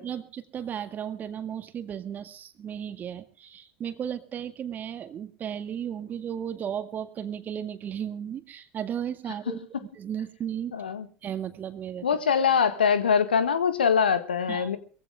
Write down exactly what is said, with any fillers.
मेरा जितना बैकग्राउंड है ना मोस्टली बिजनेस में ही गया है। मेरे को लगता है कि मैं पहली ही होंगी जो वो जॉब वॉब करने के लिए निकली होंगी। अदरवाइज सारे बिजनेस में ही हाँ, है, मतलब मेरे वो तो। चला आता है घर का ना, वो चला आता है। हाँ